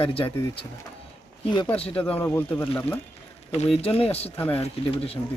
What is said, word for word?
গাড়ি যাইতে দিচ্ছে না। কী ব্যাপার সেটা তো আমরা বলতে পারলাম না, তবে এর জন্যই আসছে থানায় আর কি ডেপুটেশন।